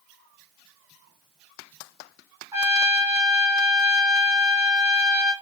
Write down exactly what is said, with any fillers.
(no speech)